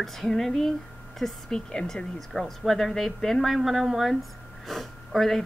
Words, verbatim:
opportunity to speak into these girls, whether they've been my one-on-ones or they've